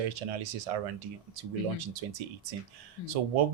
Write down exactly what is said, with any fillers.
analysis R and D until we mm-hmm. launched in twenty eighteen. Mm-hmm. So what